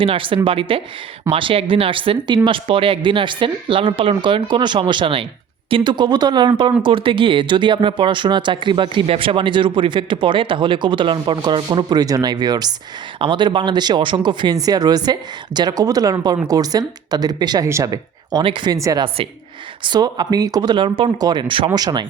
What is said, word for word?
দিন আসছেন বাড়িতে, মাসে একদিন আসছেন, তিন মাস পরে একদিন আসছেন, লালন পালন করেন, কোনো সমস্যা নাই। কিন্তু কবুতর লালন পালন করতে গিয়ে যদি আপনার পড়াশোনা, চাকরি বাকরি, ব্যবসা বাণিজ্যের উপর ইফেক্ট পড়ে তাহলে কবুতর লালন পালন করার কোনো প্রয়োজন নাই ভিউয়ার্স। আমাদের বাংলাদেশে অসংখ্য ফেন্সিয়ার রয়েছে যারা কবুতর লালন পালন করছেন তাদের পেশা হিসাবে, অনেক ফেন্সিয়ার আছে। সো আপনি কবুতর লালন পালন করেন, সমস্যা নাই,